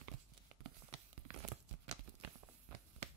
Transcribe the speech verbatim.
(no speech)